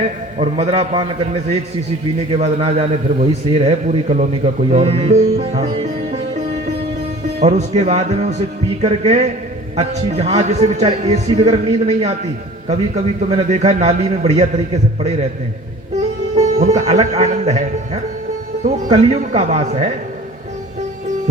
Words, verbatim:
और मदरा पान करने से एक सीसी पीने के बाद ना जाने फिर वही शेर है पूरी कॉलोनी का, कोई और नहीं। हाँ। और उसके बाद में उसे पी करके अच्छी, जहां जैसे बेचारे एसी बगैर नींद नहीं आती, कभी कभी तो मैंने देखा है नाली में बढ़िया तरीके से पड़े रहते हैं, उनका अलग आनंद है, है? तो कलयुग का वास है।